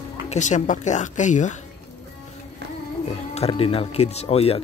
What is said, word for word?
Oke, sempake akeh ya. Eh, Cardinal Kids. Oh iya.